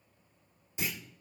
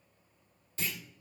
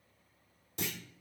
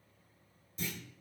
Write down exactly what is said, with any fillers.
(no speech)